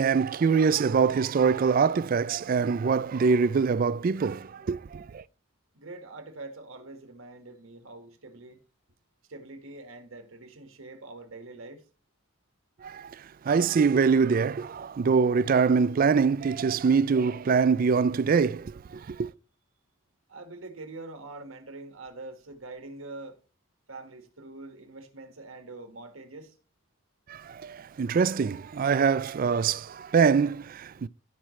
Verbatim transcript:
I am curious about historical artifacts and what they reveal about people. Great artifacts always reminded me how stability, stability and the tradition shape our daily lives. I see value there, though retirement planning teaches me to plan beyond today. I built a career on mentoring others, guiding uh, families through investments and uh, mortgages. Interesting. I have uh, spent